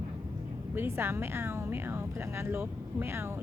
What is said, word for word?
วิธีสามไม่เอาไม่เอาพลังงานลบไม่เอา